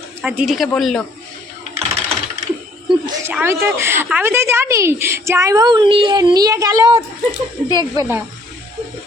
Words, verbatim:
আর দিদিকে বললো আমি তো আমি তো জানি জামাইবাবু নিয়ে নিয়ে গেলেও দেখবে না।